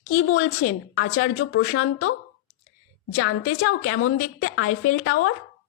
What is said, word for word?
কি বলছেন আচার্য প্রশান্ত? জানতে চাও কেমন দেখতে আইফেল টাওয়ার?